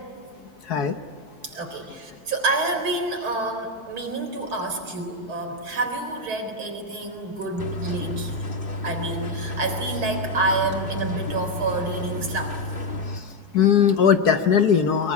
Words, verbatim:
Hi. Okay. So I have been um, meaning to ask you, um, have you read anything good lately? I mean, I feel like I am in a bit of a reading slump. Mm, oh, definitely. You know,